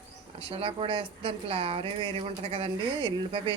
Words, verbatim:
మసాలా కూడా వేస్తే దాని ఫ్లేవరే వేరేగా ఉంటుంది కదండి. ఎల్లుల్లిపాయ